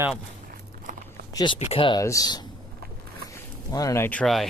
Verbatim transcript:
Now, just because, why don't I try